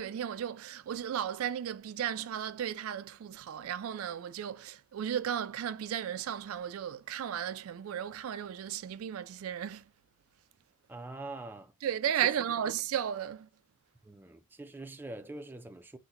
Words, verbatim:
有一天我就我就老在那个 B 站刷到对他的吐槽，然后呢，我就我觉得刚好看到 B 站有人上传，我就看完了全部，然后看完之后我觉得神经病吧这些人。啊，对，但是还是很好笑的。嗯，其实是就是怎么说，